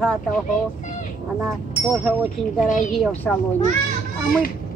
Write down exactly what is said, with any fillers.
Того, она тоже очень дорогие в салоне. А мы